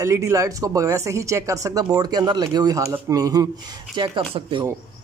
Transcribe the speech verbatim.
LED lights को वैसे ही check कर सकते हो, बोर्ड के अंदर लगी हुई हालत में ही चेक कर सकते हो।